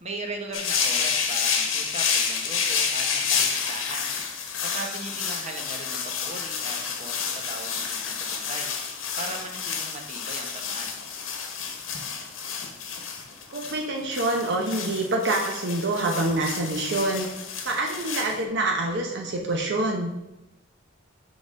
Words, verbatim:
may regular na oras para mag-usap o mag-grupo at magkakasahan. Kasama niyo pinanghalaga rin ng papuri at support sa katawan ng pagkakasay para manatiling matibay ang samahan. Kung may tensyon o hindi pagkakasundo habang nasa misyon, paano nila agad naaayos ang sitwasyon?